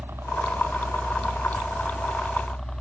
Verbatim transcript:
(no speech)